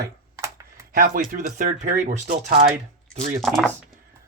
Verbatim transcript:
Halfway through the third period, we're still tied, three apiece.